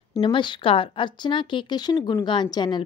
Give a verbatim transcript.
नमस्कार, अर्चना के कृष्ण गुणगान चैनल